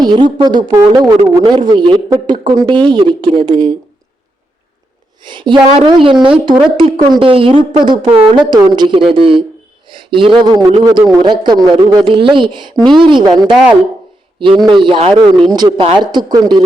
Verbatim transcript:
இருப்பது போல ஒரு உணர்வு ஏற்பட்டு கொண்டே இருக்கிறது. யாரோ என்னை துரத்தி கொண்டே இருப்பது போல தோன்றுகிறது. இரவு முழுவதும் உறக்கம் வருவதில்லை. மீறி வந்தால் என்னை யாரோ நின்று பார்த்து கொண்டிரு